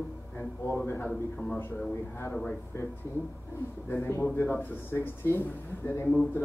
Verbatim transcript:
and all of it had to be commercial, and we had to write fifteen. Then they moved it up to sixteen. Then they moved it